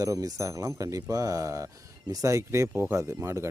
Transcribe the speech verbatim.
தடவை மிஸ் ஆகலாம், கண்டிப்பாக மிஸ் ஆகிக்கிட்டே போகாது மாடு